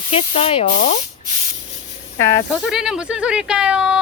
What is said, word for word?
좋겠어요. 자, 저 소리는 무슨 소리일까요?